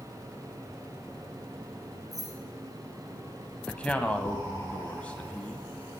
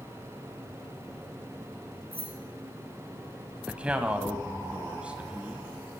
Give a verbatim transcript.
I cannot open the doors that he